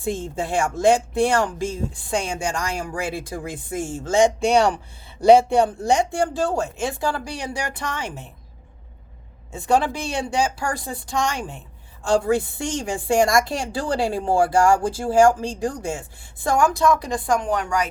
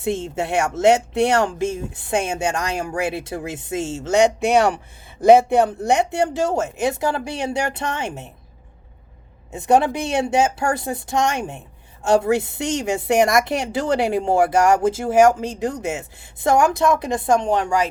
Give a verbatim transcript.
receive the help. Let them be saying that I am ready to receive. Let them, let them, let them do it. It's going to be in their timing. It's going to be in that person's timing of receiving, saying, I can't do it anymore, God. Would you help me do this? So I'm talking to someone right